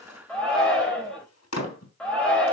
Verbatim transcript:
(no speech)